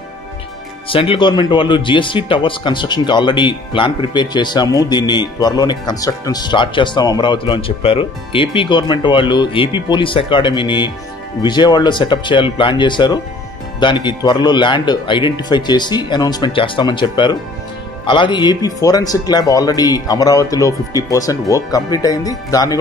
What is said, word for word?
Central government వాళ్ళు GST towers construction కి already plan prepare చేశాము, దీన్ని త్వరలోనే కన్స్ట్రక్షన్ స్టార్ట్ చేస్తాం అమరావతిలో అని చెప్పారు. ఏపీ గవర్నమెంట్ వాళ్ళు ఏపీ పోలీస్ అకాడమీని విజయవాడలో సెటప్ చేయాలని ప్లాన్ చేశారు. దానికి త్వరలో ల్యాండ్ ఐడెంటిఫై చేసి అనౌన్స్మెంట్ చేస్తామని చెప్పారు. అలాగే ఏపీ ఫోరెన్సిక్ ల్యాబ్ ఆల్రెడీ అమరావతిలో ఫిఫ్టీ పర్సెంట్ వర్క్ కంప్లీట్ అయింది, దాన్ని